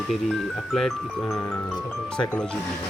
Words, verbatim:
very applied uh, psychology.